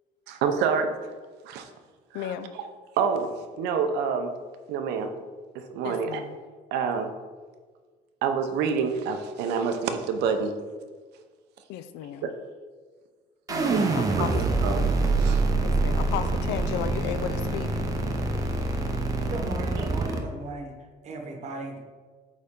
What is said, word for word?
I'm sorry? Ma'am. Oh, no, um, no ma'am, this morning, um, I was reading, uh, and I must hit the button. Yes, ma'am. Apostle Tangelo, are you able to speak? Good morning, good morning, everybody.